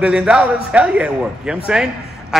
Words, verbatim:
billion dollars, hell yeah, it worked. You know what I'm saying?